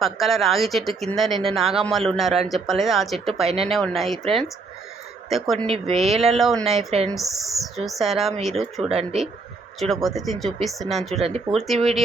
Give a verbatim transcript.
పక్కల రాగి చెట్టు కింద నిన్న నాగమ్మలు ఉన్నారు అని చెప్పలేదు, ఆ చెట్టు పైననే ఉన్నాయి ఫ్రెండ్స్. అయితే కొన్ని వేలలో ఉన్నాయి ఫ్రెండ్స్, చూసారా మీరు? చూడండి, చూడకపోతే నేను చూపిస్తున్నాను చూడండి పూర్తి వీడియో.